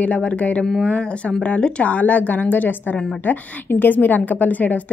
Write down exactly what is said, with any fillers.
వేలవర్గైరమ్మ సంబరాలు చాలా ఘనంగా చేస్తారనమాట. ఇన్ కేస్ మీరు అనకాపల్లి సైడ్ వస్తే